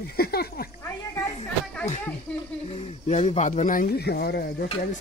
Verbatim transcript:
आइए गाइस, खाना खाइए। ये अभी भात बनाएंगे और जो कि अभी